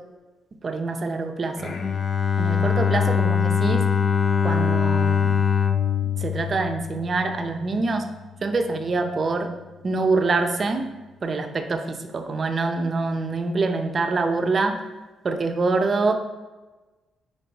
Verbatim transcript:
por ahí más a largo plazo. En el corto plazo, como decís, cuando se trata de enseñar a los niños, yo empezaría por no burlarse por el aspecto físico, como no, no, no implementar la burla porque es gordo